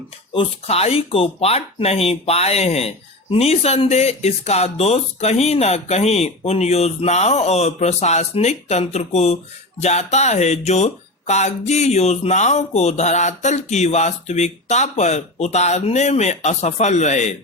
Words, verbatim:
उस खाई को पाट नहीं पाए हैं। निसंदेह इसका दोष कहीं न कहीं उन योजनाओं और प्रशासनिक तंत्र को जाता है जो कागजी योजनाओं को धरातल की वास्तविकता पर उतारने में असफल रहे।